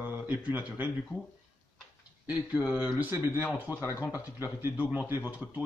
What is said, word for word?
est plus naturel du coup. Et que le C B D, entre autres, a la grande particularité d'augmenter votre taux